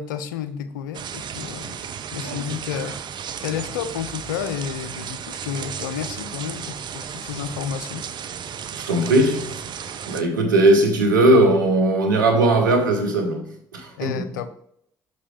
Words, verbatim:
Rotation est découverte. Je me dis qu'elle est top en tout cas et je te remercie quand même pour ces informations. Je t'en prie. Bah écoute, si tu veux, on, on ira boire un verre place du Sablon. Et top.